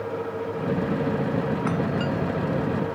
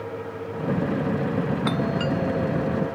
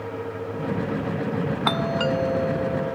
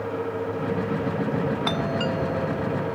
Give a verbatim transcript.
(no speech)